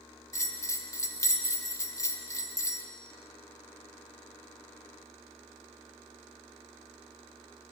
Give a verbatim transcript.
(no speech)